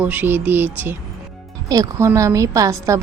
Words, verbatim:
বসিয়ে দিয়েছি। এখন আমি পাস্তা